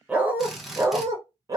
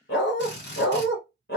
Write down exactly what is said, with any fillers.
(no speech)